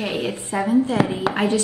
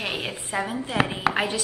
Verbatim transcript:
Okay, it's seven thirty. I just